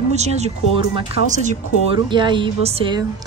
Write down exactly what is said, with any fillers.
bermudinhas de couro, uma calça de couro, e aí você